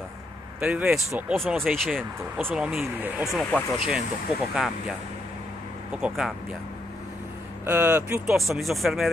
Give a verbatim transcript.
Per il resto o sono seicento, o sono mille, o sono quattrocento, poco cambia, poco cambia. Uh, piuttosto mi soffermerei